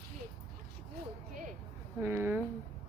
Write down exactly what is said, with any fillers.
음.